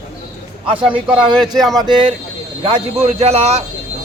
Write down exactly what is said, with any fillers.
আসামি করা হয়েছে আমাদের গাজীপুর জেলা